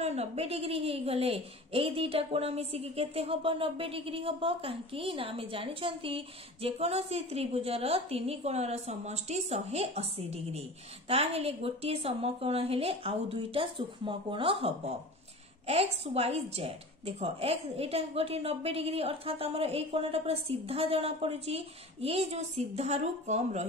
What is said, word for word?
नब्बे डिग्री हे गले ए दीटा कोण मिसिकी केते हबो नब्बे डिग्री हबो काहेकि ना आमे जानि छंती जे कोनोसी त्रिभुजर तीन कोणर समष्टि एक सौ अस्सी डिग्री ताहेले गोटिए समकोण हेले आउ दुईटा सूक्ष्म कोण हबो एक्स वाई जेड देखो एक्स एटा गोटे नब्बे डिग्री अर्थात हमर ए कोणटा पूरा सीधा जना पड़ुची ये जो सीधा रु कम रही